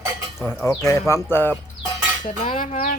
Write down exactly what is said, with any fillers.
โอเคพร้อมเติบเสร็จแล้วนะคะ